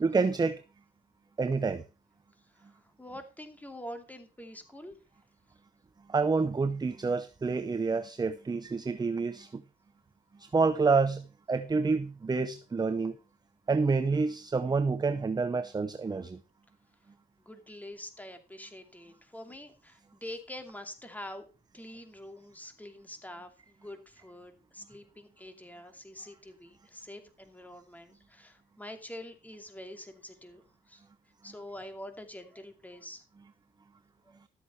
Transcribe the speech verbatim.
You can check anytime. What thing you want in preschool? I want good teachers, play areas, safety, C C T Vs, small class, activity based learning, and mainly someone who can handle my son's energy. Good list, I appreciate it. For me, daycare must have clean rooms, clean staff, good food, sleeping area, C C T V, safe environment. My child is very sensitive, so I want a gentle place.